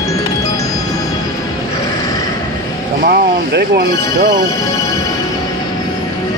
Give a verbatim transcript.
Come on, big ones, go.